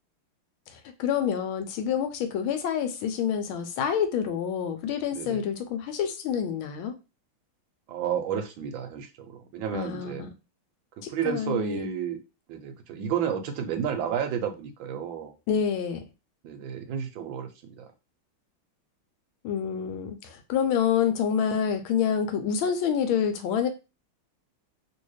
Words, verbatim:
그러면 지금 혹시 그 회사에 있으시면서 사이드로 프리랜서 네네. 일을 쪼끔 하실 수는 있나요? 어 어렵습니다 현실적으로. 왜냐면 인제 아. 그 프리랜서 시간이 일 네네 그쵸. 이거는 어쨌든 맨날 나가야 되다 보니까요. 네. 네네. 현실적으로 어렵습니다. 음. 그러면 정말 그냥 그 우선순위를 정하는